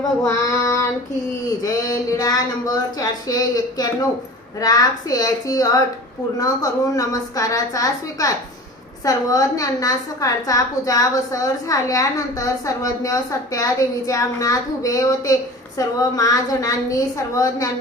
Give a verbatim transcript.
भगवान की जय। लीळा नंबर चारशे एक्क्याण्णव। राग सेयाची अट पूर्ण करून नमस्काराचा स्वीकार। सर्वज्ञांना सकाळचा पूजा वसर झाल्यानंतर सर्वज्ञ सत्या देवीच्या अंगणात उभे होते। सर्व महाजनांनी सर्वज्ञांना